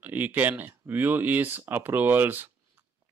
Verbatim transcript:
you can view his approvals